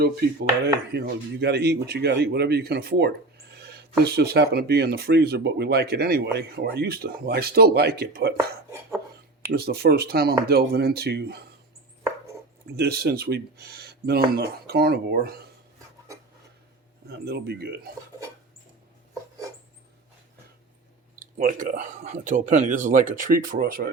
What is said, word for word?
Show people that, hey, you know, you got to eat what you got to eat, whatever you can afford. This just happened to be in the freezer, but we like it anyway, or I used to. Well, I still like it, but this is the first time I'm delving into this since we've been on the carnivore, and it'll be good. Like a, I told Penny, this is like a treat for us right